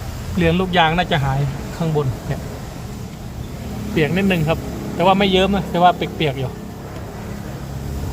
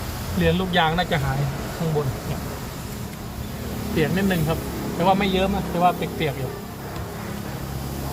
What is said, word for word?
เปลี่ยนลูกยางน่าจะหายข้างบนเนี่ยเปียกนิดนึงครับแต่ว่าไม่เยอะนะแต่ว่าเปียกๆอยู่